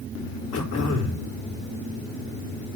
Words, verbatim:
(no speech)